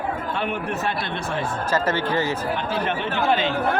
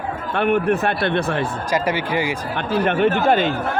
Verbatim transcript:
তার মধ্যে চারটা বেচা হয়েছে, চারটা বিক্রি হয়ে গেছে, আর তিনটা ওই দুটার এই